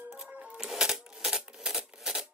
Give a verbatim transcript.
(no speech)